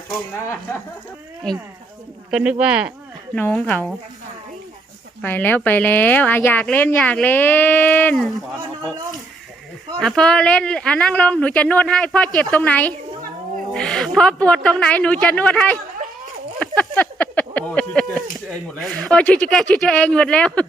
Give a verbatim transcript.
ช่องนะเองก็นึกว่าน้องเขาไปแล้วไปแล้วอ่ะอยากเล่นอยากเล่นอ่ะพ่อเล่นอ่ะนั่งลงหนูจะนวดให้พ่อเจ็บตรงไหนพ่อปวดตรงไหนหนูจะนวดให้โอ้ชิจิเกะชิจิเองหมดแล้วโอ้ชิจิเกะชิจิเองหมดแล้ว